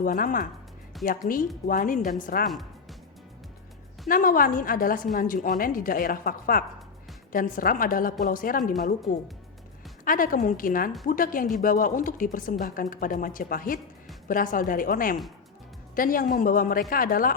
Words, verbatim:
dua nama, yakni Wanin dan Seram. Nama Wanin adalah semenanjung Onen di daerah Fak-Fak, dan Seram adalah Pulau Seram di Maluku. Ada kemungkinan budak yang dibawa untuk dipersembahkan kepada Majapahit berasal dari Onem, dan yang membawa mereka adalah